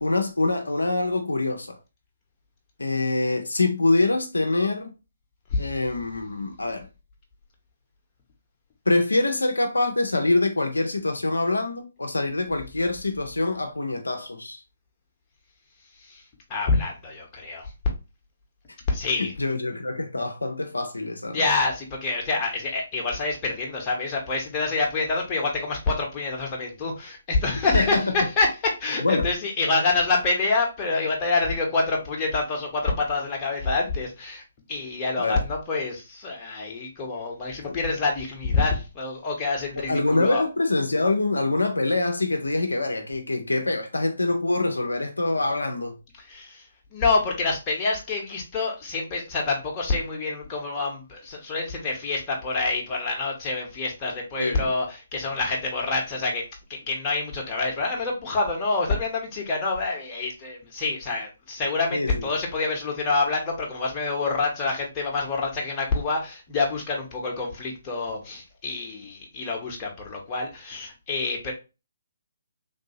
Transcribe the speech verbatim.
una, una, una algo curiosa. Eh, si pudieras tener, em, a ver, ¿prefieres ser capaz de salir de cualquier situación hablando o salir de cualquier situación a puñetazos? Hablando, yo creo. Sí. Yo, yo creo que está bastante fácil esa. Ya, sí, porque, o sea, es que, eh, igual sales perdiendo, ¿sabes? O sea, puedes intentar salir a puñetazos, pero igual te comes cuatro puñetazos también tú. Entonces, Bueno, entonces sí, igual ganas la pelea, pero igual te hayas recibido cuatro puñetazos o cuatro patadas en la cabeza antes. Y ya lo claro. ganando, pues ahí como máximo pierdes la dignidad o, o quedas en ¿Alguna vez has ridículo. presenciado algún- alguna pelea así que tú digas y que verga, qué, qué, qué peo? Esta gente no pudo resolver esto hablando. No, porque las peleas que he visto siempre, o sea, tampoco sé muy bien cómo van, suelen ser de fiesta por ahí, por la noche, o en fiestas de pueblo, que son la gente borracha, o sea, que, que, que no hay mucho que hablar. Es, ah, me has empujado, no, estás mirando a mi chica, no, sí, o sea, seguramente Sí, todo se podía haber solucionado hablando, pero como vas medio borracho, la gente va más borracha que una cuba, ya buscan un poco el conflicto y, y lo buscan, por lo cual, eh, pero